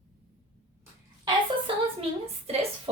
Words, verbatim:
Essas são as minhas três